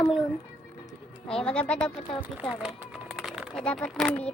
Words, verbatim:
mo yun. Ay, maganda daw po ito, pikaw eh. Kaya dapat nandito.